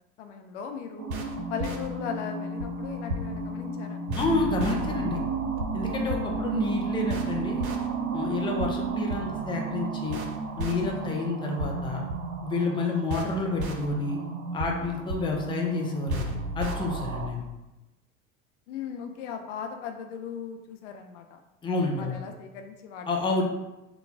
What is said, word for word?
సమయంలో మీరు పల్లెటూరులో అలా వెళ్ళినప్పుడు ఇలాంటివేమైనా గమనించారా? ఆ! గమనించానండి. ఎందుకంటే ఒకప్పుడు నీళ్ళు లేనప్పుడండి ఆహ్, ఇలా వర్షపు నీరంతా సేకరించి నీరంతా అయిన తర్వాత వీళ్ళు మళ్ళీ మోటార్లు పెట్టుకొని ఆటిలతో వ్యవసాయం చేసేవారండి. అది చూసాను నేను. హ్మ్. ఓకే. ఆ పాత పద్ధతులు చూసారనమాట. అవునండి. వాళ్ళెలా సేకరించి అ వాడతారో. అవును.